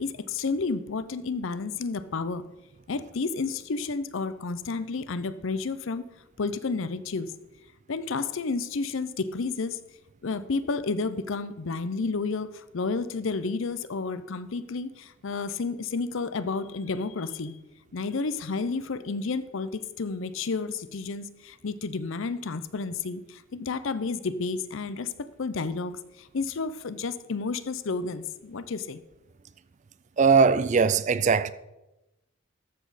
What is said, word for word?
is extremely important in balancing the power. Yet these institutions are constantly under pressure from political narratives. When trust in institutions decreases, uh, people either become blindly loyal, loyal to their leaders, or completely uh, cyn- cynical about democracy. Neither is highly for Indian politics. To mature citizens need to demand transparency, like data-based debates and respectful dialogues instead of just emotional slogans. What do you say? Uh, yes, exactly.